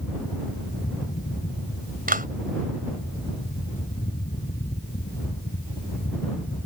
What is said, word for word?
(no speech)